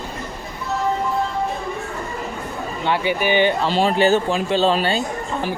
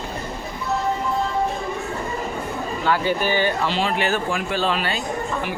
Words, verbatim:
నాకైతే అమౌంట్ లేదు, ఫోన్పేలో ఉన్నాయి. ఆమె